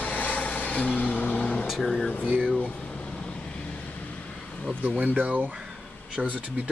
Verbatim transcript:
Interior view of the window shows it to be